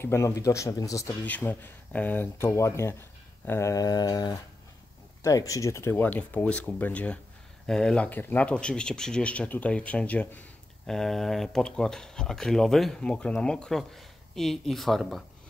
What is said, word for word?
będą widoczne, więc zostawiliśmy to ładnie, tak jak przyjdzie tutaj ładnie w połysku będzie lakier. Na to oczywiście przyjdzie jeszcze tutaj wszędzie podkład akrylowy, mokro na mokro i, i farba.